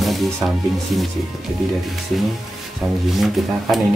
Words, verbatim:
di samping sini sih. Jadi dari sini sampai sini kita kan ini